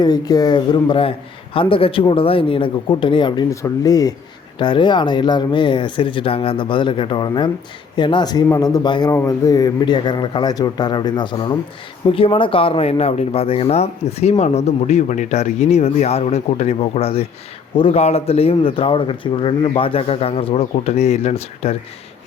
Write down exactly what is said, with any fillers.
வைக்க விரும்புகிறேன், அந்த கட்சி கூட தான் இனி எனக்கு கூட்டணி அப்படின்னு சொல்லிட்டாரு. ஆனால் எல்லாருமே சிரிச்சிட்டாங்க அந்த பதிலை கேட்ட உடனே. ஏன்னா சீமான் வந்து பயங்கரமாக வந்து மீடியாக்காரங்களை கலாய்ச்சி விட்டார் அப்படின்னு தான் சொல்லணும். முக்கியமான காரணம் என்ன அப்படின்னு பார்த்தீங்கன்னா, சீமான் வந்து முடிவு பண்ணிட்டார், இனி வந்து யாரு கூட கூட்டணி போகக்கூடாது. ஒரு காலத்துலேயும் இந்த திராவிட கட்சிகளுடன் பாஜக காங்கிரஸ் கூட கூட்டணியே இல்லைன்னு சொல்லிட்டார்.